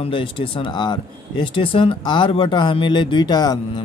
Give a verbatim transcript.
the station are station are बाट हामीलाई दुईटा